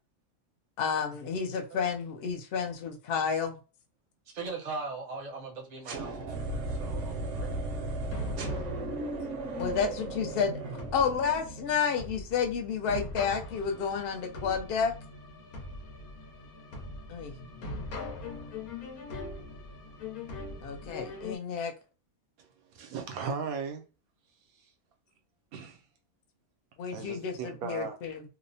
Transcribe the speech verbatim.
Um, he's a friend. He's friends with Kyle. Speaking of Kyle, I'm about to be in my house. So. Well, that's what you said. Oh, last night you said you'd be right back. You were going on the club deck. Okay. Hey, Nick. Hi. Where'd you disappear to?